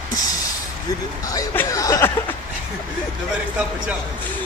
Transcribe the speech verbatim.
Jullie... Ah, ja, ja. Dan ben ik snel met jou.